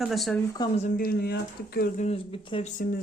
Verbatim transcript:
Arkadaşlar yufkamızın birini yaptık. Gördüğünüz gibi tepsimiz